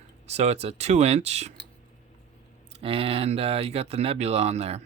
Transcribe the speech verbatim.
So it's a two inch, and uh, you got the nebula on there.